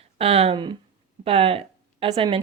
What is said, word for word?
Um, but as I mentioned,